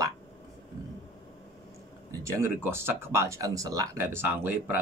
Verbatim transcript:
ตะจังหรือกษัตริย์ขบาลอังสละได้ไปสร้างไว้